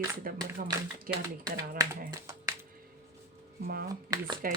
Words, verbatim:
सितंबर का मंथ क्या लेकर आ रहा है। माँ प्लीज़ गाइड